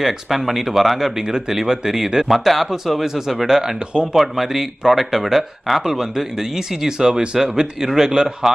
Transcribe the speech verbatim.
Expand பண்ணிட்டு வராங்க அப்படிங்கிறது தெளிவா தெரியுது. மற்ற ஆப்பிள் சர்வீசஸை விட அண்ட் ஹோம் பாட் மாதிரி ப்ராடக்ட்டை விட ஆப்பிள் வந்து இந்த இசிஜி சர்வீஸை வித் இர்ரெகுலர்